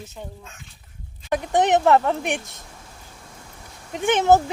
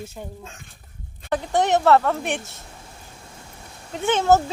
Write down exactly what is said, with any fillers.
Pag ito yung ba, pang beach. Pwede sa'yo mag